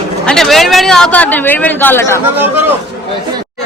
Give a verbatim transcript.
అంటే వేడి వేడి తాగుతారు, వేడి వేడి కావాలట.